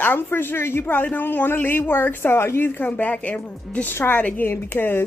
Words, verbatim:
I'm for sure you probably don't want to leave work, so you come back and just try it again, because